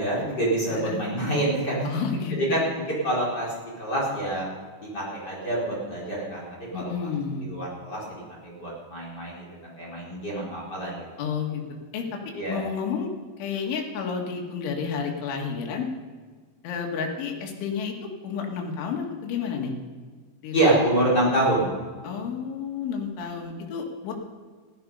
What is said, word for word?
Ya, nggak bisa buat main-main kan. Jadi kan mungkin kalau pas di kelas ya dipakai aja buat belajar kan, tapi kalau pas di Mhm. luar kelas ya dipakai buat main-main gitu kan, kayak main game atau apalah gitu. Oh gitu. Eh tapi Iya. ngomong-ngomong kayaknya kalau dihitung dari hari kelahiran, eee, berarti S D-nya itu umur enam tahun atau bagaimana nih? Di Iya, umur enam tahun. Oh enam tahun, itu buat